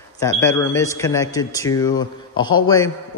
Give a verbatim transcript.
That bedroom is connected to a hallway